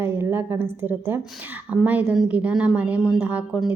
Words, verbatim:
ಎಲ್ಲ ಕಾಣಿಸ್ತಿರುತ್ತೆ. ಅಮ್ಮ ಇದೊಂದು ಗಿಡನ ಮನೆ ಮುಂದೆ ಹಾಕೊಂಡಿದ್ದಾರೆ.